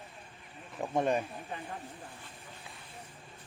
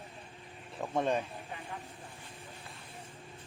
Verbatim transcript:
ยกมาเลย